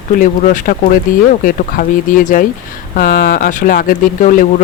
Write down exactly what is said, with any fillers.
একটু লেবু রসটা করে দিয়ে ওকে একটু খাইয়ে দিয়ে যাই। আসলে আগের দিনকেও লেবু